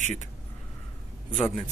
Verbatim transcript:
щит задниці.